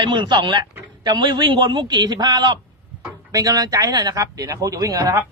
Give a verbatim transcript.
หมื่นสองแล้วจะไม่วิ่งวนมุกกี่สิบห้ารอบเป็นกำลังใจให้หน่อยนะครับเดี๋ยวนะเขาจะวิ่งแล้วนะครับ